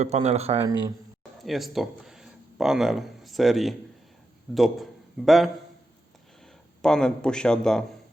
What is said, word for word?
Panel H M I. Jest to panel serii D O P B. Panel posiada